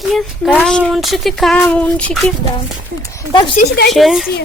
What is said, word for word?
Камунчики, камунчики. Да. Так, всі сідайте всі.